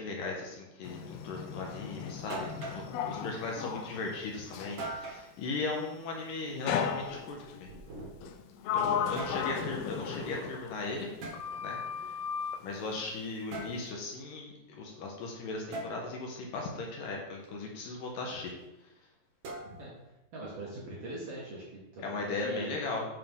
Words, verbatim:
legais, assim, que em torno do anime, sabe? Os personagens são muito divertidos também. E é um anime relativamente curto também. Eu, eu, não, cheguei a ter, eu não cheguei a terminar ele, né? Mas eu assisti o início, assim, os, as duas primeiras temporadas e gostei bastante na época. Inclusive preciso voltar a assistir. É, não, mas parece super interessante, acho que... É uma ideia bem legal.